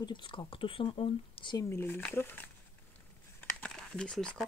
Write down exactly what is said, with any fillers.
Будет с кактусом он, семь миллилитров. Если с кактусом